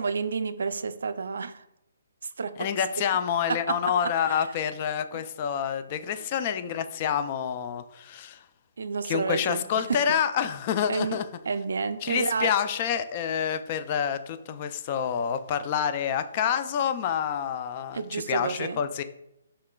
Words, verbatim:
Molindini per essere stata straconsigliata. Ringraziamo Eleonora per questa decrezione, ringraziamo Il nostro chiunque ci ragazzo. ascolterà. E, e Ci niente, grazie. dispiace eh, per tutto questo parlare a caso, È ma ci giusto piace così. così.